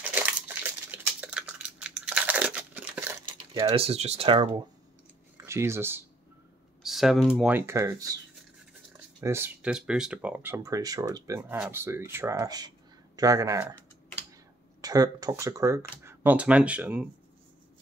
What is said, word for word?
Yeah, this is just terrible. Jesus. Seven white codes. This this booster box, I'm pretty sure, has been absolutely trash. Dragonair. Toxicroak. Not to mention,